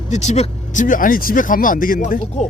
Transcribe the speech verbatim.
이제 집에 집에 아니 집에 가면 안 되겠는데? 와,